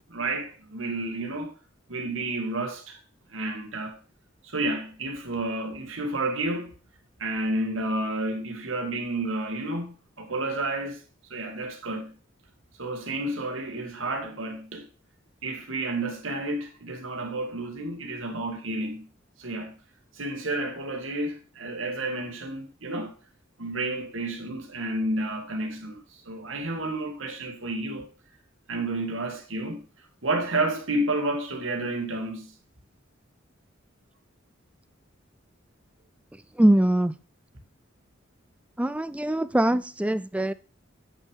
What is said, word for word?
right, will you know will be rust. And uh, so yeah, if uh, if you forgive, and uh, if you are being uh, you know apologize, so yeah, that's good. So saying sorry is hard, but if we understand it, it is not about losing, it is about healing. So yeah, sincere apologies, as, as I mentioned, you know bring patience and uh, connection. So I have one more question for you. I'm going to ask you, what helps people work together in terms? Yeah. Uh, you know, trust is built